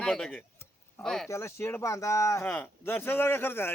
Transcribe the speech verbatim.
शंभर टक्के त्याला शेड बांधा. दर्शन खर्च